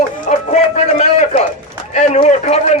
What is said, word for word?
of corporate America and who are covering